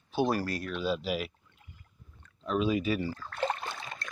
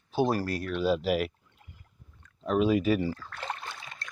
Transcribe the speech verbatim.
pulling me here that day. I really didn't.